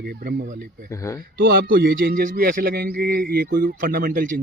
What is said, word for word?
ब्रह्म वाली पे, तो आपको ये चेंजेस भी ऐसे लगेंगे कि ये कोई फंडामेंटल चेंज